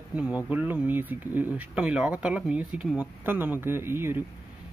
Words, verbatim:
മുകളിലും മ്യൂസിക് ഇഷ്ടമില്ല. ലോകത്തുള്ള മ്യൂസിക് മൊത്തം നമുക്ക് ഈ ഒരു